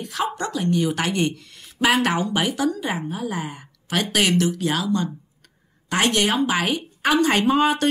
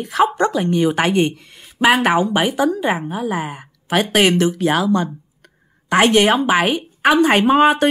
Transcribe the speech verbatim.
khóc rất là nhiều. Tại vì ban đầu ông Bảy tính rằng là phải tìm được vợ mình. Tại vì ông Bảy, ông thầy Mo tuy